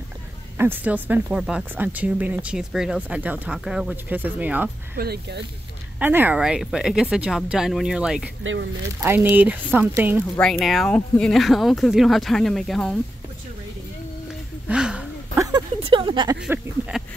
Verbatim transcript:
I've still spent four bucks on two bean and cheese burritos at Del Taco, which pisses me off. Were they good? And they're alright, but it gets the job done when you're like, they were mid. I need something right now, you know, because you don't have time to make it home. What's your rating? Don't ask me that.